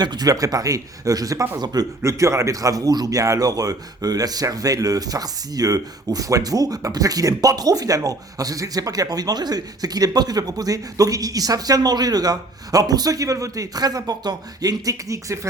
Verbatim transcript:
Peut-être que tu l'as préparé, euh, je ne sais pas, par exemple, le, le cœur à la betterave rouge ou bien alors euh, euh, la cervelle farcie euh, au foie de veau, bah, peut-être qu'il n'aime pas trop finalement. Alors c'est, c'est pas qu'il n'a pas envie de manger, c'est, c'est qu'il n'aime pas ce que je vais proposer. Donc il, il s'abstient de manger, le gars. Alors pour ceux qui veulent voter, très important, il y a une technique, c'est faire